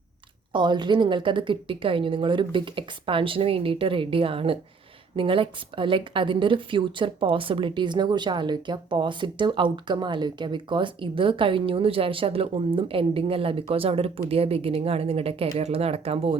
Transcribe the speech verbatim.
Already നിങ്ങൾക്കത് കിട്ടിക്കഴിഞ്ഞു, നിങ്ങളൊരു big എക്സ്പാൻഷന് വേണ്ടിയിട്ട് റെഡിയാണ്. നിങ്ങൾ എക്സ് ലൈക്ക് അതിൻ്റെ ഒരു ഫ്യൂച്ചർ പോസിബിലിറ്റീസിനെ കുറിച്ച് ആലോചിക്കുക, പോസിറ്റീവ് ഔട്ട്കം ആലോചിക്കുക. ബിക്കോസ് ഇത് കഴിഞ്ഞു എന്ന് വിചാരിച്ചാൽ അതിൽ ഒന്നും എൻഡിങ് അല്ല. ബിക്കോസ് അവിടെ ഒരു പുതിയ ബിഗിനിങ് ആണ് നിങ്ങളുടെ കരിയറിൽ നടക്കാൻ പോകുന്നത്.